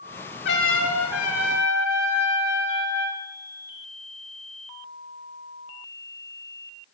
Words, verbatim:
(no speech)